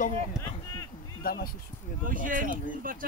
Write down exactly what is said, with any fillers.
domu dama się szykuje do pracy.